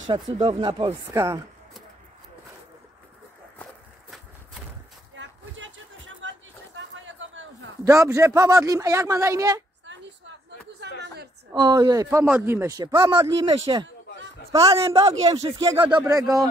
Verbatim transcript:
Nasza cudowna Polska. Jak pójdziecie, to się modlicie za mojego męża. Dobrze, pomodlimy. A jak ma na imię? Stanisław, no tu za manerce. Ojej, pomodlimy się, pomodlimy się. Z Panem Bogiem, wszystkiego dobrego.